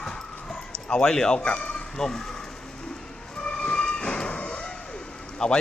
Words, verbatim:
เอาไว้หรือเอากลับนมเอาไว้